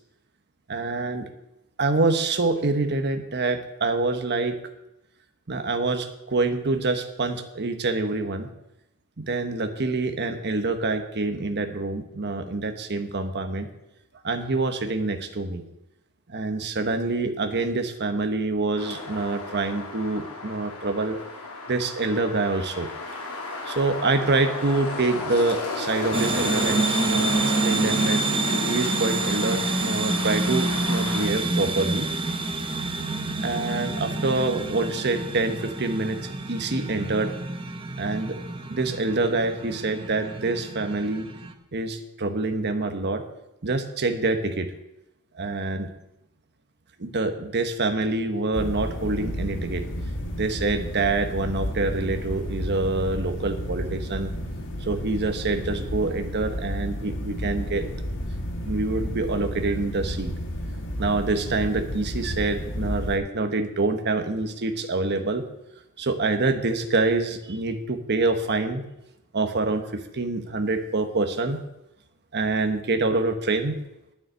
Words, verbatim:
And I was so irritated that I was like, nah, I was going to just punch each and everyone. Then luckily an elder guy came in that room, uh, in that same compartment, and he was sitting next to me. And suddenly again this family was uh, trying to uh, trouble this elder guy also. So I tried to take the side of this elder and uh, explain them that he is quite elder, uh, try to uh, behave properly. And after what you said ten fifteen minutes, E C entered, and this elder guy he said that this family is troubling them a lot, just check their ticket. And the this family were not holding any ticket. They said that one of their relative is a local politician, so he just said just go enter and he, we can get we would be allocating the seat. Now this time the T C said no, right now they don't have any seats available. So either these guys need to pay a fine of around fifteen hundred per person and get out of the train,